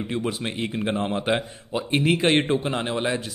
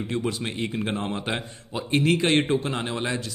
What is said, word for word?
YouTubers में एक इनका नाम आता है और इन्हीं का ये टोकन आने वाला है